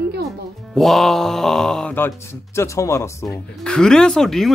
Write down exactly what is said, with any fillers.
신기하다. 와, 나 진짜 처음 알았어. 그래서 링을